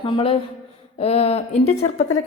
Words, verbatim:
നമ്മൾ എൻ്റെ ചെറുപ്പത്തിലൊക്കെ